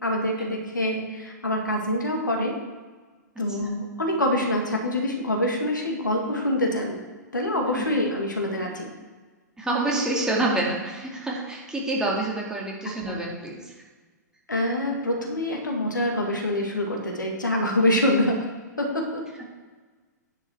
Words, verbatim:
আমাদেরকে দেখে আমার কাজিনরাও করে। তো আচ্ছা। অনেক গবেষণা আছে। আপনি যদি গবেষণার সেই গল্প শুনতে চান, তাহলে হ্যাঁ। অবশ্যই আমি শোনাতে রাজি। অবশ্যই শোনাবেন। কি, কি গবেষণা করেন একটু আচ্ছা। শোনাবেন প্লিজ। আ প্রথম এই একটা মজার গবেষণা দিয়ে শুরু করতে চাই। চা গবেষণা।